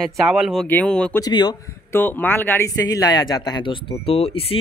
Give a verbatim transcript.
चावल हो, गेहूँ हो, कुछ भी हो तो मालगाड़ी से ही लाया जाता है दोस्तों। तो इसी